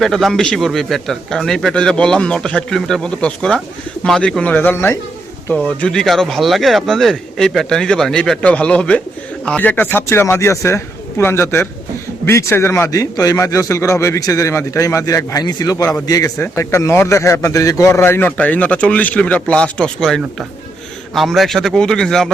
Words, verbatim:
পেটটার দাম বেশি পড়বে এই পেটটার, কারণ এই পেটটা যেটা বললাম নটা ষাট কিলোমিটার পর্যন্ত টস করা, মাদির কোনো রেজাল্ট নাই। তো যদি কারো ভালো লাগে আপনাদের এই পেটটা নিতে পারেন, এই পেটটাও ভালো হবে। আর যে একটা ছাপচিলা মাদি আছে পুরান জাতের বিগ সাইজের মাদি, তো এই মাদিটাও সেল করা হবে, বিগ সাইজের এই মাদিটা। এই মাদির এক ভাইনি ছিল, পর আবার দিয়ে গেছে। একটা নর দেখায় আপনাদের, যে গড়রা এই নটটা, এই নটটা চল্লিশ কিলোমিটার প্লাস টস করা এই নটটা। আমরা একসাথে কবুতর কিনছিলাম